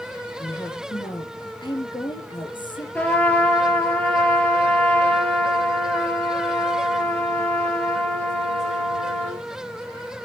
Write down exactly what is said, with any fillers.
You know, I'm going, let's see.